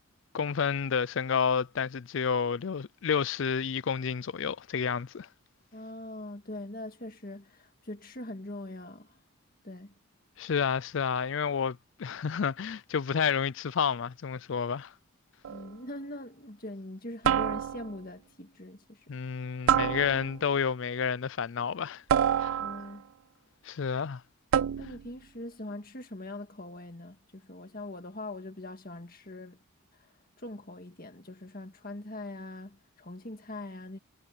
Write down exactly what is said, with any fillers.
公分的身高，但是只有六六十一公斤左右这个样子。哦，对，那确实，我觉得吃很重要。对，是啊是啊，因为我就不太容易吃胖嘛，这么说吧。嗯，那那对你就是很多人羡慕的体质，其实。嗯，每个人都有每个人的烦恼吧。嗯，是啊。那你平时喜欢吃什么样的口味呢？就是我像我的话，我就比较喜欢吃重口一点的，就是像川菜啊、重庆菜啊那。